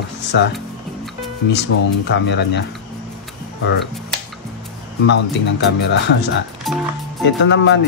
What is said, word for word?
sa mismong camera niya or mounting ng camera. Ito naman